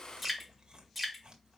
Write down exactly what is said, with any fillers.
(no speech)